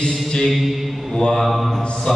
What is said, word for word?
Cik Wang